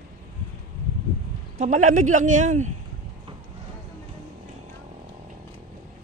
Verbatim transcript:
Sa malamig lang yan.